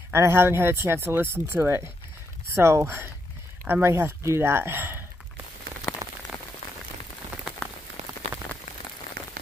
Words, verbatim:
and I haven't had a chance to listen to it. So I might have to do that.